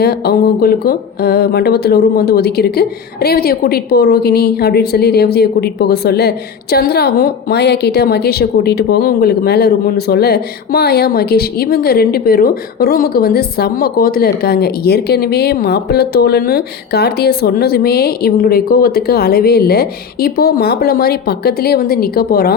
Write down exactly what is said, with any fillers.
அவங்கவுங்களுக்கு மண்டபத்தில் ரூம் வந்து ஒதுக்கியிருக்கு. ரேவதியை கூட்டிகிட்டு போ ரோகிணி அப்படின்னு சொல்லி ரேவதியை கூட்டிகிட்டு போக சொல்ல, சந்திராவும் மாயா கிட்ட மகேஷை கூட்டிகிட்டு போங்க உங்களுக்கு மேலே ரூமுன்னு சொல்ல, மாயா மகேஷ் இவங்க ரெண்டு பேரும் ரூமுக்கு வந்து செம்ம கோவத்தில் இருக்காங்க. ஏற்கனவே மாப்பிள்ளை தோழன்னு கார்த்தியை சொன்னதுமே இவங்களுடைய கோவத்துக்கு அளவே இல்லை. இப்போது மாப்பிள்ளை மாதிரி பக்கத்துலேயே வந்து நிற்க போகிறான்.